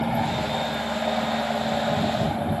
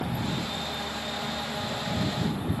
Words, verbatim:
(no speech)